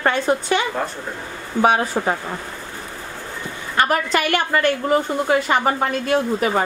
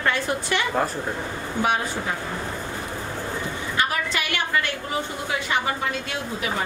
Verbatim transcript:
Price হচ্ছে বারোশো টাকা। আবার চাইলে আপনারা এগুলো সুন্দর করে সাবান পানি দিয়েও ধুতে পারেন।